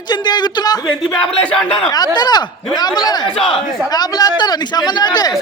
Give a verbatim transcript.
వచ్చింది ఎగుతున్నా నువ్వు ఎందుకు పేపర్లు వేసావు అంటాను నీకు సంబంధం ఏంటి?